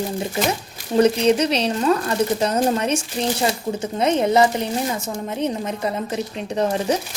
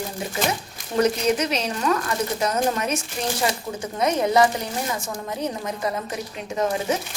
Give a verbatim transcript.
வந்திருக்குது. உங்களுக்கு எது வேணுமோ அதுக்கு தகுந்த மாதிரி ஸ்க்ரீன்ஷாட் கொடுத்துக்குங்க. எல்லாத்துலேயுமே நான் சொன்ன மாதிரி இந்த மாதிரி கலம்கரி பிரிண்ட் தான் வருது.